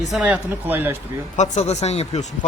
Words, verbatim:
İnsan hayatını kolaylaştırıyor. Patsa da sen yapıyorsun.